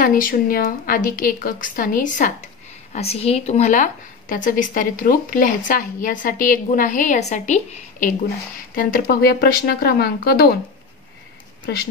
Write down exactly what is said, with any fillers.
स्थानी शून्य अधिक एकक स्थानी सात असेही तुम्हाला त्याचं विस्तारित रूप लिहायचं आहे. यासाठी एक गुण आहे, यासाठी एक गुण आहे. त्यानंतर पाहूया प्रश्न क्रमांक दोन. प्रश्न